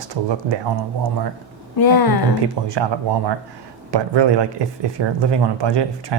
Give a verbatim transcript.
to look down on Walmart yeah. and people who shop at Walmart. But really, like, if, if you're living on a budget, if you're trying